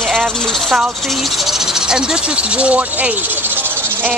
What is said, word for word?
Avenue Southeast, and this is Ward eight.